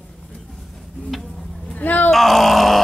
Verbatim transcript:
No. Oh!